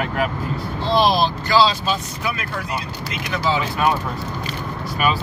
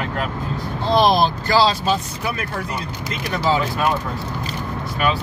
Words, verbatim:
Grab a piece. Oh gosh, my stomach hurts even thinking about it. Smell it first. It smells